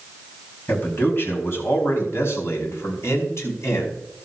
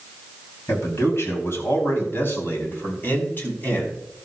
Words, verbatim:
Cappadocia was already desolated from end to end.